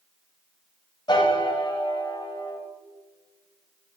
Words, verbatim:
(no speech)